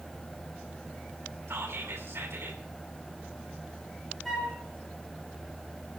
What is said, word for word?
Talking disconnected.